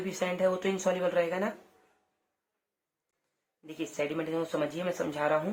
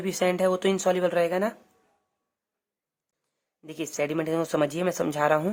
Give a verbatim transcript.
भी सेंट है वो तो इनसॉल्युबल रहेगा ना। देखिए सेडिमेंट को समझिए, मैं समझा रहा हूँ।